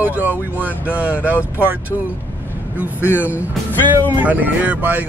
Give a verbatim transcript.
told y'all we wasn't done. That was part two. You feel me? Feel me? I need everybody